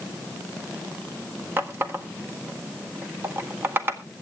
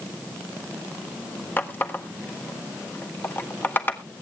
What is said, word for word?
(no speech)